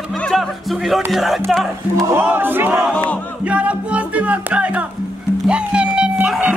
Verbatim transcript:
बच्चा सूखी रोटी जला लगता है। यार अब बहुत दिमाग खाएगा।